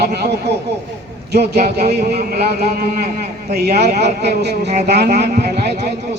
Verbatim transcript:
को जो जादुई हमला तैयार करके उस मैदान में फैलाए थे।